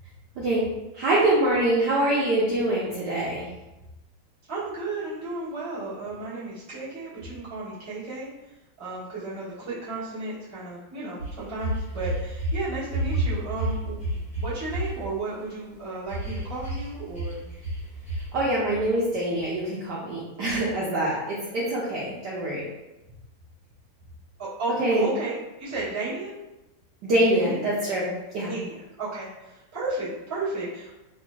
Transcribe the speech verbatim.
Okay. Hi, good morning. How are you doing today? I'm good. I'm doing well. Uh, my name is K K, but you can call me K K, um, because I know the click consonants kind of, you know, sometimes. But yeah, nice to meet you. Um, w- what's your name, or what would you uh, like me to call you, or? Oh yeah, my name is Dania. You can call me as that. It's it's okay. Don't worry. Oh, oh, oh, Okay, okay. You said Dania? Dania. That's right. Yeah. Dania. Okay. Perfect. Perfect.